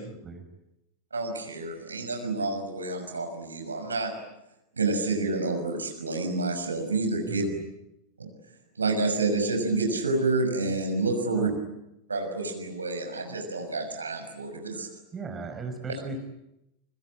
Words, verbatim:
I don't care. Ain't nothing wrong with the way I'm talking to you. I'm not gonna sit here and over explain myself. You either get, like I said, it's just you get triggered and look for try to push me away, and I just don't got time for it. If it's Yeah, and especially